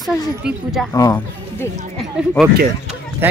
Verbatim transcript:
Saraswati Puja okay